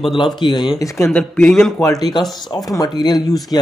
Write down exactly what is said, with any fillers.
बदलाव किए गए हैं। इसके अंदर प्रीमियम क्वालिटी का सॉफ्ट मटेरियल यूज किया